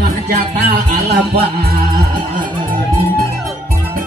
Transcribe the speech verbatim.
jata alapan